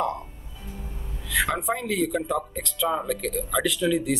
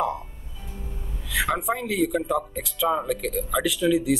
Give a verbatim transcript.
And finally, you can talk extra, like additionally, these